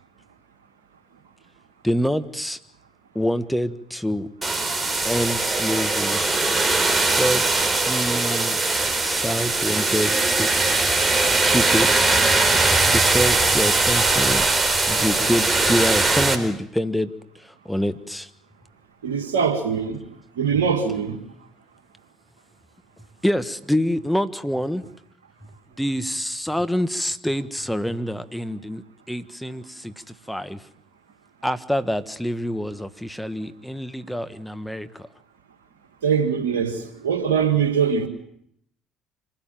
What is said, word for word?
The North wanted to end slavery, but the South wanted to keep it because their country, the, their economy depended on it. Did the South win? Did the North win? Yes, the North won. The southern states surrendered in the eighteen sixty-five. After that, slavery was officially illegal in America. Thank goodness. What other major event?